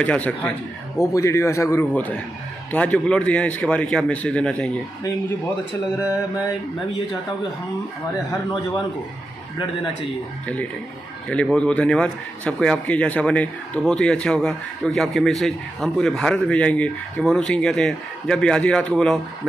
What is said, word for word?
चल सकते हैं, वो पॉजिटिव ऐसा ग्रुप होता है। तो आज जो ब्लड दिए हैं इसके बारे में क्या मैसेज देना चाहेंगे? नहीं, मुझे बहुत अच्छा लग रहा है। मैं मैं भी ये चाहता हूँ कि हम हमारे हर नौजवान को ब्लड देना चाहिए। चलिए ठीक, चलिए बहुत बहुत धन्यवाद। सबको आपके जैसा बने तो बहुत ही अच्छा होगा, क्योंकि आपके मैसेज हम पूरे भारत में जाएंगे कि मनु सिंह कहते हैं जब भी आधी रात को बुलाओ